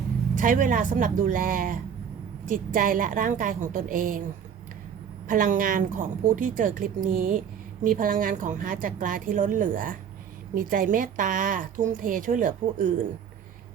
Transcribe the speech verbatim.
ใช้เวลาสำหรับดูแลจิตใจและร่างกายของตนเองพลังงานของผู้ที่เจอคลิปนี้มีพลังงานของฮาร์ทจักราที่ล้นเหลือมีใจเมตตาทุ่มเทช่วยเหลือผู้อื่น